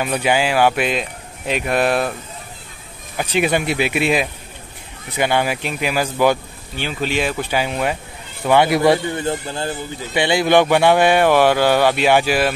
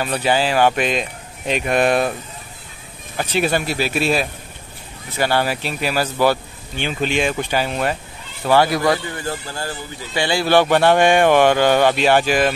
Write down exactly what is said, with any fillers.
हम लोग जाए हैं वहाँ पे एक अच्छी किस्म की बेकरी है, इसका नाम है किंग फेमस, बहुत न्यू खुली है, कुछ टाइम हुआ है, तो वहाँ की बहुत पहले ही ब्लॉग बना हुआ है और अभी आज